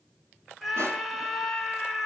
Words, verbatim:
(no speech)